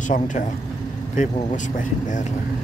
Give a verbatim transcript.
Songtail. People were sweating badly.